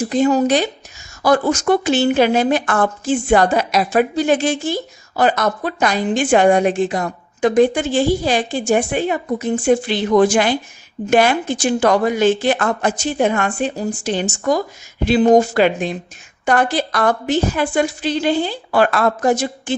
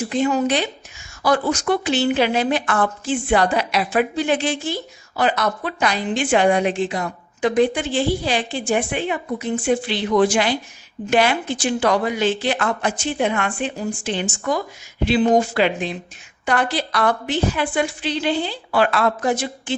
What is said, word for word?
चुके होंगे और उसको क्लीन करने में आपकी ज़्यादा एफर्ट भी लगेगी और आपको टाइम भी ज़्यादा लगेगा। तो बेहतर यही है कि जैसे ही आप कुकिंग से फ्री हो जाएं, डैम किचन टॉवल लेके आप अच्छी तरह से उन स्टेन्स को रिमूव कर दें ताकि आप भी हैसल फ्री रहें और आपका जो